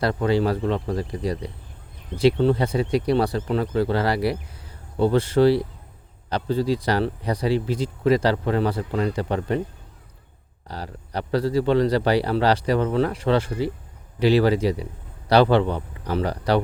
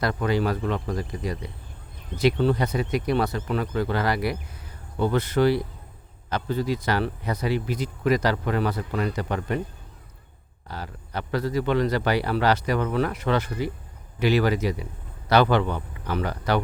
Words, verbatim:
তারপরে এই মাছগুলো আপনাদেরকে দিয়ে দেয়। যে কোনো হ্যাচারি থেকে মাছের পোনা ক্রয় করার আগে অবশ্যই আপনি যদি চান হ্যাচারি ভিজিট করে তারপরে মাছের পোনা নিতে পারবেন। আর আপনারা যদি বলেন যে ভাই আমরা আসতে পারবো না, সরাসরি ডেলিভারি দিয়ে দেন, তাও পারবো আমরা তাও